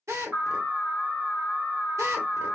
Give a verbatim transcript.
(no speech)